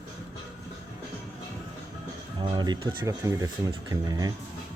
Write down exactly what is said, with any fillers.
아, 리터치 같은 게 됐으면 좋겠네.